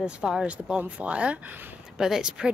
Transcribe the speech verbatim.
as far as the bonfire, but that's pretty